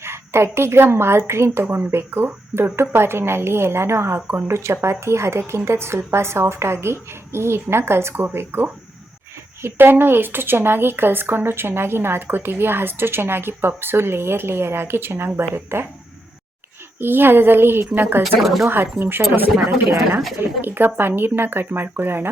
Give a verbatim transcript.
Thirty gram ಮಾರ್ಗರಿನ್ ತೊಗೊಳ್ಬೇಕು. ದೊಡ್ಡ ಪಾತ್ರೆಯಲ್ಲಿ ಎಲ್ಲನೂ ಹಾಕ್ಕೊಂಡು ಚಪಾತಿ ಅದಕ್ಕಿಂತ ಸ್ವಲ್ಪ ಸಾಫ್ಟಾಗಿ ಈ ಹಿಟ್ಟನ್ನ ಕಲಿಸ್ಕೋಬೇಕು. ಹಿಟ್ಟನ್ನು ಎಷ್ಟು ಚೆನ್ನಾಗಿ ಕಲಿಸ್ಕೊಂಡು ಚೆನ್ನಾಗಿ ನಾದ್ಕೋತೀವಿ ಅಷ್ಟು ಚೆನ್ನಾಗಿ ಪಪ್ಸು ಲೇಯರ್ ಲೇಯರ್ ಆಗಿ ಚೆನ್ನಾಗಿ ಬರುತ್ತೆ. ಈ ಹದದಲ್ಲಿ ಹಿಟ್ಟನ್ನ ಕಲಿಸ್ಕೊಂಡು ಹತ್ತು ನಿಮಿಷ ರೆಸ್ಟ್ ಮಾಡೋಕ್ಕೆ ಇಡೋಣ. ಈಗ ಪನ್ನೀರನ್ನ ಕಟ್ ಮಾಡ್ಕೊಳ್ಳೋಣ.